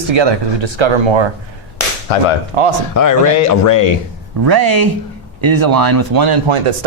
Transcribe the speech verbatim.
together because we discover more. High five. Awesome. All right, Ray. Okay. A ray. Ray is a line with one endpoint that